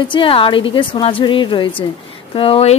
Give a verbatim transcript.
আর এদিকে সোনাঝুরির রয়েছে। তো এই